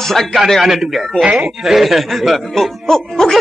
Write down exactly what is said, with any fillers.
Saka dengan anak tu dah. Eh?